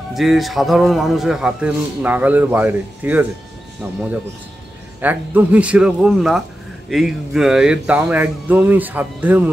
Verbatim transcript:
যে সাধারণ মানুষের হাতের নাগালের বাইরে, ঠিক আছে? না, মজা করছি, একদমই সেরকম না। এই এর দাম একদমই সাধ্যের